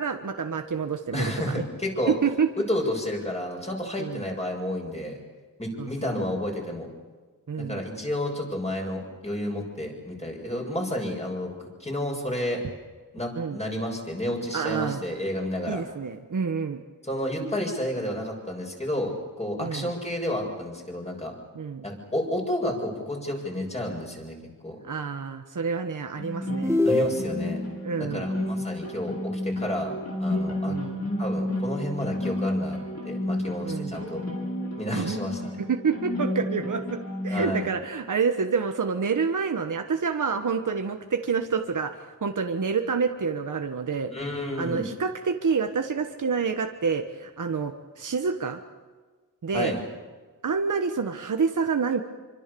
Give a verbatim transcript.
らまた巻き戻してみるとか結構うとうとしてるからちゃんと入ってない場合も多いんで、み見たのは覚えてても、だから一応ちょっと前の余裕持ってみたり、まさにあの昨日それ な, なりまして寝落ちしちゃいまして、映画見ながら。いいですね。うんうん。そのゆったりした映画ではなかったんですけど、こうアクション系ではあったんですけど、なんか、うん、なんかお音がこう心地よくて寝ちゃうんですよね、結構。ああ、それはね、ありますね。ありますよね。うん、だからまさに今日起きてから、あの、あ、多分この辺まだ記憶あるなって巻き戻してちゃんと見直しましたね。わかります。だからあれですよ。でもその寝る前のね、私はまあ本当に目的の一つが本当に寝るためっていうのがあるので、あの比較的私が好きな映画ってあの静かで、はい、あんまりその派手さがない